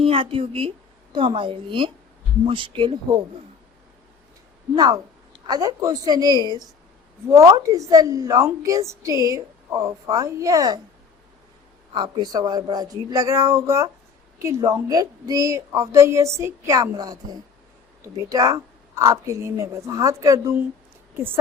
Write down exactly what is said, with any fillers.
नहीं आती होगी तो हमारे लिए मुश्किल होगा। Now other question is what is the longest day of a year. आपके सवाल बड़ा अजीब लग रहा होगा कि longest day of the year से क्या मुराद है। तो बेटा आपके लिए मैं वजाहत कर दूं कि